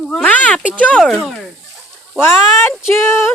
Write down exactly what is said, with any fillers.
Ma, picture. One, two.